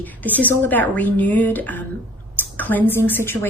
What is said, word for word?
This is all about renewed um, cleansing situation.